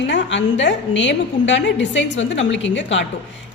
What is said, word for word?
அந்த நேமுக்கு உண்டான டிசைன்ஸ் வந்து நம்மளுக்கு இங்கே காட்டும்.